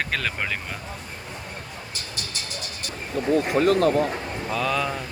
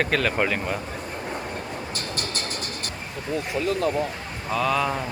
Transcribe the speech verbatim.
했길래 걸린 거야? 너 뭐 걸렸나 봐. 아.